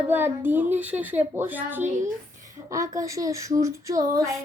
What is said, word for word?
এবার দিন শেষে পশ্চিম আকাশে সূর্য